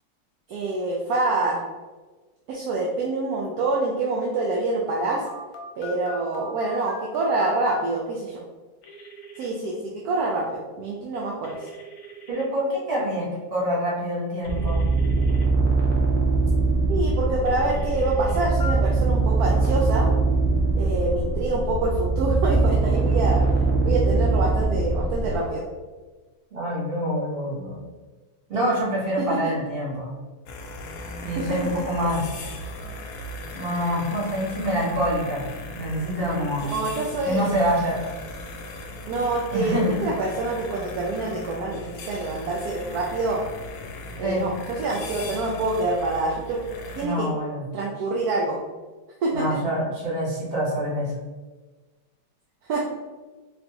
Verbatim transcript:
Eh, fa, eso depende un montón en qué momento de la vida lo parás, pero bueno, no, que corra rápido, qué sé yo. Sí, sí, sí, que corra rápido, me inclino más por eso. Pero ¿por qué querrías que corra rápido el tiempo? Y porque para ver qué va a pasar, soy una persona un poco ansiosa, eh, me intriga un poco el futuro y bueno, ahí voy a, voy a tenerlo bastante, bastante rápido. Ay, no, no, no. No, yo prefiero parar el tiempo. Y soy un poco más, más, no sé, decir melancólica. Necesito como No, yo que no se soy, vaya. no, que viste las personas que cuando terminan de comer necesitan levantarse rápido. Eh, no, yo soy ansiosa, no me puedo quedar parada, yo tengo- tiene No, que bueno. transcurrir algo. No, yo, yo necesito la sobremesa.